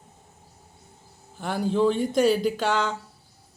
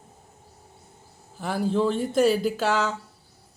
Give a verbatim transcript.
आणि ह्यो इथं आहे डिका